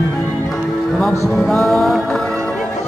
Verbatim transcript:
고맙습니다.